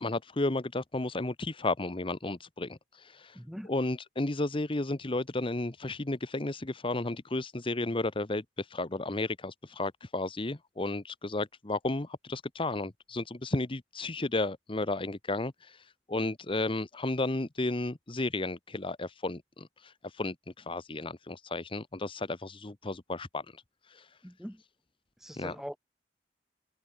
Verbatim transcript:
Man hat früher immer gedacht, man muss ein Motiv haben, um jemanden umzubringen. Mhm. Und in dieser Serie sind die Leute dann in verschiedene Gefängnisse gefahren und haben die größten Serienmörder der Welt befragt oder Amerikas befragt quasi und gesagt: „Warum habt ihr das getan?“ Und sind so 'n bisschen in die Psyche der Mörder eingegangen und, ähm, haben dann den Serienkiller erfunden erfunden quasi in Anführungszeichen. Und das ist halt einfach super, super spannend. Mhm. Ist es dann Ja. auch